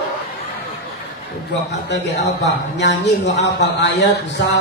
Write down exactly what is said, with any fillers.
Dua kata ge apa? Nyanyi nu apal ayat bisa